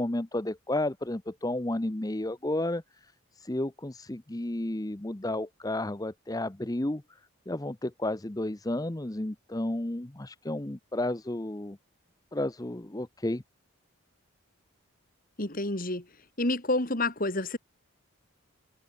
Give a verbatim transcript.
momento adequado, por exemplo, eu estou há um ano e meio agora, se eu conseguir mudar o cargo até abril, já vão ter quase dois anos, então acho que é um prazo prazo ok. Entendi. E me conta uma coisa, você